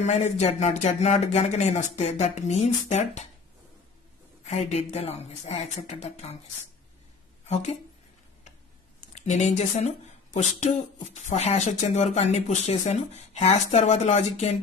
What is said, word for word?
minus z naught. Z naught ganaka nenu vaste, that means that I did the longest. I accepted that longest. Okay. నేను ఏం చేశాను, first hash వచ్చేంత వరకు అన్ని push చేశాను. Hash తర్వాత లాజిక్ ఏంటి,